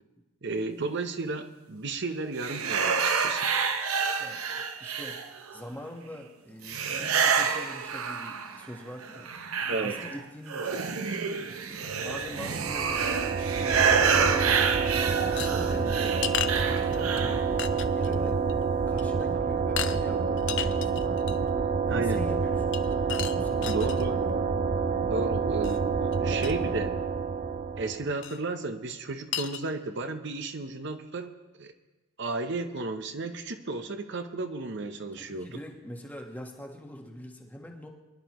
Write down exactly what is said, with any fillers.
E, dolayısıyla bir şeyler yarım kaldı açıkçası. Yani işte zamanında e, bir söz var ki evet. Bazen bazen eskiden hatırlarsan biz çocukluğumuzdan itibaren bir işin ucundan tutar aile ekonomisine küçük de olsa bir katkıda bulunmaya çalışıyorduk. Direkt mesela yaz tatili olurdu bilirsin hemen not